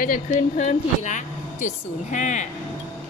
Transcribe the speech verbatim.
ก็จะขึ้นเพิ่มทีละ ศูนย์จุดศูนย์ห้า